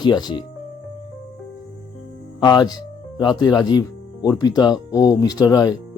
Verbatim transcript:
কি আছে। আজ রাতে রাজীব, অর্পিতা ও মিস্টার রায়